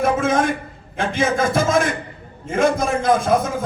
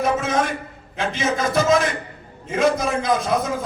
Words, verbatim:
కానీ గట్టిగా కష్టపడి నిరంతరంగా శాసన